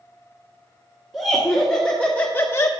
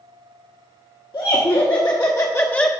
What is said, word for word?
(no speech)